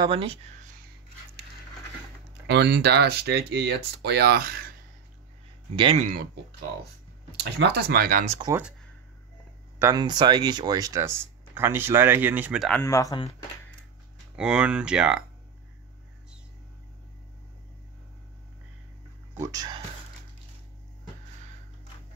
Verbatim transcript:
aber nicht. Und da stellt ihr jetzt euer Gaming-Notebook drauf. Ich mache das mal ganz kurz. Dann zeige ich euch das. Kann ich leider hier nicht mit anmachen. Und ja. Gut.